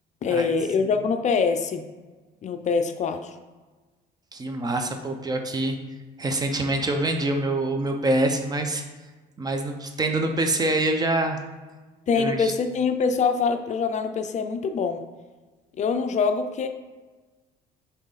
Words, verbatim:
É, Mas eu jogo no P S, no P S quatro. que massa, pô. Pior que recentemente eu vendi o meu, o meu P S, mas, mas no- tendo no P C aí eu já. Tem no Eu, P C, tem, o pessoal fala que pra jogar no P C é muito bom. Eu não jogo porque